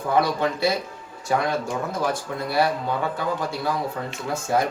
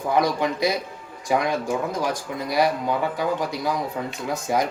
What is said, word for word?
Follow பண்ணிட்டு சேனலை தொடர்ந்து வாட்ச் பண்ணுங்கள். மறக்காமல் பார்த்தீங்கன்னா உங்கள் ஃப்ரெண்ட்ஸுக்கெல்லாம் ஷேர்